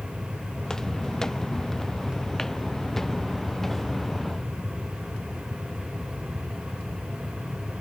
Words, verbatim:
(no speech)